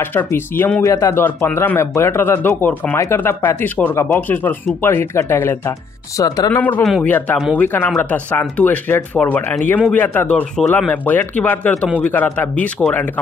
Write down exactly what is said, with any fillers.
Masterpiece ये movie आता है दो हज़ार पंद्रह में, बजट रहता है दो करोड़, कमाई करता है पैंतीस करोड़ का, बॉक्स ऑफिस पर सुपर हिट का टैग लेता है। सत्रह नंबर पर मूवी आता है, मूवी का नाम रहता है शांतु स्ट्रेट फॉरवर्ड एंड ये मूवी आता है दो हज़ार सोलह में, बजट की बात करें तो मूवी का रहता है बीस करोड़ एंड